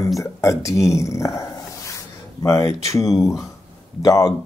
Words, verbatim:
and Adine, my two dog